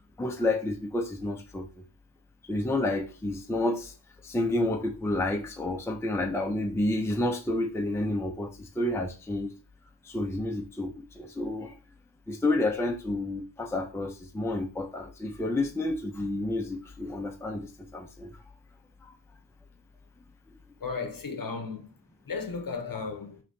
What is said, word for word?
Most likely it's because he's not struggling. So it's not like he's not singing what people likes or something like that. Or maybe he's not storytelling anymore, but his story has changed, so his music too will change. So the story they're trying to pass across is more important. So if you're listening to the music, you understand these things I'm saying. All right. See, um, let's look at um